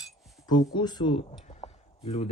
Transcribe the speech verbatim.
По вкусу люди